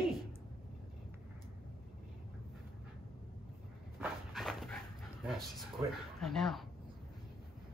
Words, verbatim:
Yeah, she's quick. I know.